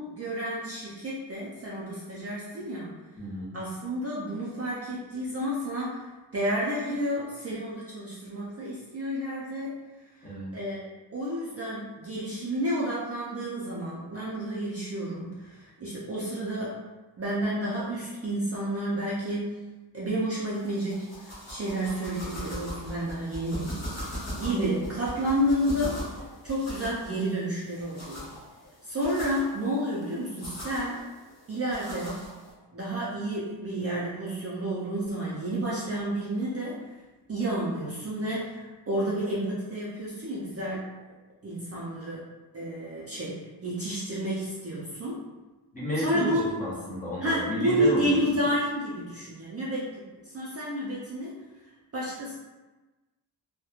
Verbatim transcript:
gören şirket de sen orada stajyersin ya Hı hı. aslında bunu fark ettiği zaman sana değer de veriyor. Seni orada çalıştırmak da istiyor ileride. Evet. Eee, o yüzden gelişimine odaklandığın zaman ben burada gelişiyorum. İşte o sırada benden daha üst insanlar belki e, benim hoşuma gitmeyecek şeyler söyleyebiliyor. Ben daha yeniyim gibi katlandığında çok güzel geri dönüşleri oluyor. Sonra ne oluyor biliyor musun? Sen ileride daha iyi bir yerde pozisyonda olduğun zaman yeni başlayan birini de iyi anlıyorsun ve orada bir empati de yapıyorsun ya güzel insanları e, şey yetiştirmek istiyorsun. Bir mentor Sonra bu oluyorsun aslında ha, onlara. Bir bu lider bir deli oluyorsun. idare gibi düşün yani. Nöbet, sonra sen nöbetini başkası